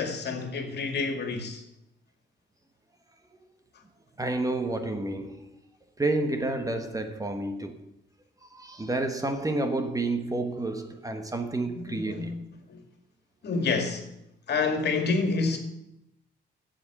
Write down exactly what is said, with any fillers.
and everyday worries. I know what you mean. Playing guitar does that for me too. There is something about being focused and something creative. Yes, and painting is